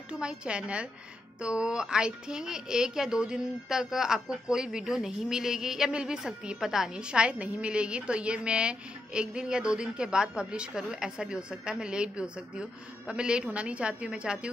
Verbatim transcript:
To my channel. तो I think एक या दो दिन तक आपको कोई वीडियो नहीं मिलेगी, या मिल भी सकती है, पता नहीं, शायद नहीं मिलेगी। तो ये मैं एक दिन या दो दिन के बाद पब्लिश करूँ, ऐसा भी हो सकता है, मैं लेट भी हो सकती हूँ, पर मैं लेट होना नहीं चाहती हूँ। मैं चाहती हूँ